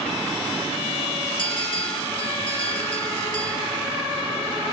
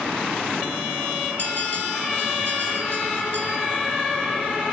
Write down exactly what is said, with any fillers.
(no speech)